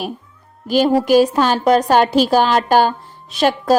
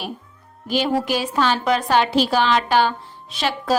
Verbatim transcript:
गेहूं के स्थान पर साठी का आटा, शक्कर